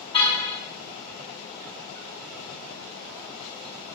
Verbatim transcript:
(no speech)